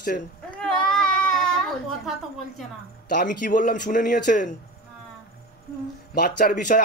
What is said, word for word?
কথা তো বলছে না, তা আমি কি বললাম শুনে নিয়েছেন? বাচ্চার বিষয়ে